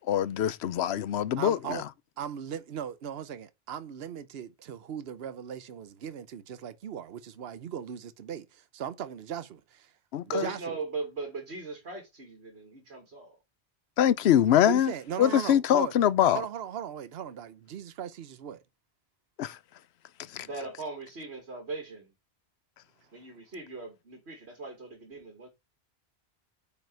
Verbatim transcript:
or just the volume of the I'm book oh, now? I'm lim- no no hold a second. I'm limited to who the revelation was given to, just like you are, which is why you're gonna lose this debate. So I'm talking to Joshua. Okay. But you know, but but but Jesus Christ teaches it, and he trumps all. Thank you, man. What are you saying? No, what no, no, is no. he talking hold, about? Hold on, hold on, hold on, wait, hold on, Doc. Jesus Christ teaches what? That upon receiving salvation, when you receive, you're a new creature. That's why he told Nicodemus what.